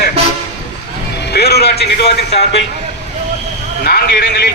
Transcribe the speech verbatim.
பேரூராட்சி நிர்வாகத்தின் சார்பில் நான்கு இடங்களில்